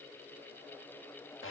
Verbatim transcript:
(no speech)